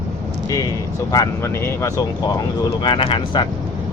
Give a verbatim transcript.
ที่สุพรรณวันนี้มาส่งของอยู่โรงงานอาหารสัตว์